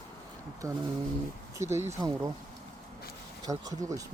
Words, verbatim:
일단은 기대 이상으로 잘 커주고 있습니다.